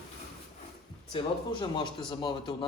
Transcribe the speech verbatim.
Цей лотку вже можете замовити у нас.